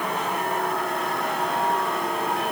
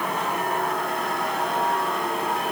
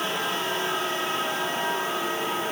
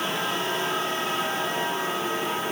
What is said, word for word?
(no speech)